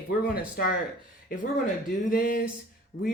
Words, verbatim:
If we're going to start, if we're going to do this, we